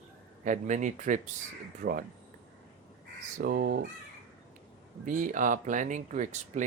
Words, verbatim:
had many trips abroad. So we are planning to explain